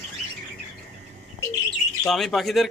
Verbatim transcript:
তো আমি পাখিদের